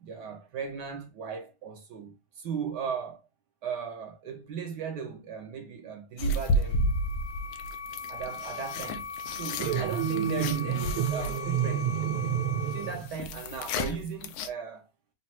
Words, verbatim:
their pregnant wife also to uh, uh, a place where they will uh, maybe uh, deliver them at that, at that time. So I don't think there is any um, difference between that time and now, or using uh,